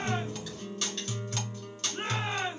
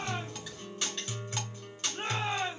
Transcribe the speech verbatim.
Run! Run!